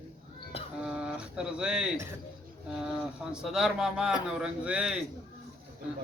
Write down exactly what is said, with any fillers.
اخترزی خانصدار ماما نورنګزی